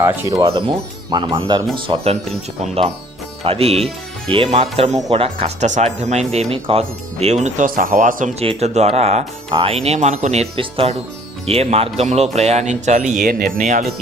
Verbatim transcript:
ఆశీర్వాదము మనమందరము స్వతంత్రించుకుందాం. అది ఏమాత్రము కూడా కష్టసాధ్యమైనది ఏమీ కాదు. దేవునితో సహవాసం చేయటం ద్వారా ఆయనే మనకు నేర్పిస్తాడు ఏ మార్గంలో ప్రయాణించాలి, ఏ నిర్ణయాలు